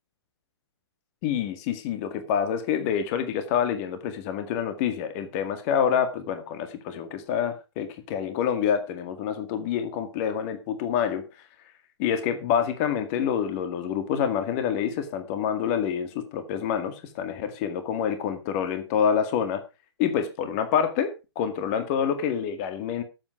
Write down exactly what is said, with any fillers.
Sí, sí, sí, lo que pasa es que de hecho ahorita estaba leyendo precisamente una noticia. El tema es que ahora, pues bueno, con la situación que está, que, que- que hay en Colombia, tenemos un asunto bien complejo en el Putumayo, y es que básicamente los, los, los grupos al margen de la ley se están tomando la ley en sus propias manos, están ejerciendo como el control en toda la zona, y pues por una parte controlan todo lo que legalmente